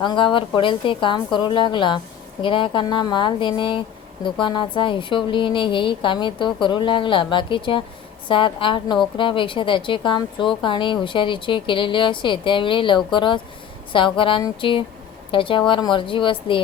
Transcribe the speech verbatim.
अंगावर पडेल ते काम करू लागला. गिरायकांना माल देणे, दुकानाचा हिशोब लिहिणे हेही कामे तो करू लागला. बाकीच्या सात आठ नोकऱ्यापेक्षा त्याचे काम चोख आणि हुशारीचे केलेले असे. त्यावेळी लवकरच सावकारांची त्याच्यावर मर्जी बसली.